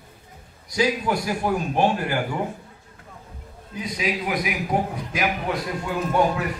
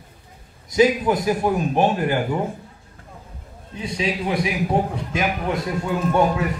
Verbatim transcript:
Sei que você foi um bom vereador e sei que você, em pouco tempo, você foi um bom prefeito.